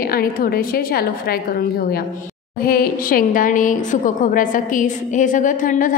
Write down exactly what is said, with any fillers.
आणि थोडेसे shallow fry करून घेऊया। हे शेंगदाणे, सुकं खोबऱ्याचा किस हे सगळं थंड